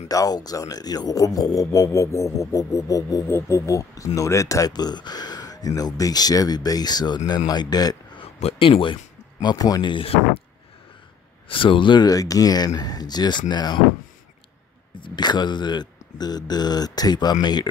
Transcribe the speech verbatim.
dogs on it, you know, you know, that type of, you know, big Chevy bass or nothing like that. But anyway, my point is, so literally again, just now, because of the the the tape I made